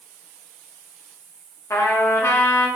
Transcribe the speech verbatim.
(no speech)